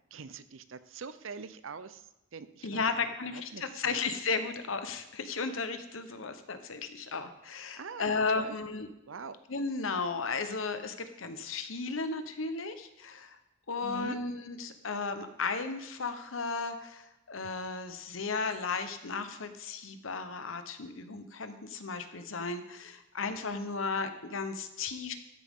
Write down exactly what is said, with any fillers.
Kennst du dich da zufällig aus? Denn ich Ja, da unterrichte kenne ich auch mich mit tatsächlich Kindern. sehr gut aus. Ich unterrichte so was tatsächlich auch. Ah, toll. Ähm, Wow. genau, also, es gibt ganz viele natürlich Mhm. und, ähm, einfache, äh, sehr leicht nachvollziehbare Atemübungen könnten zum Beispiel sein, einfach nur ganz tief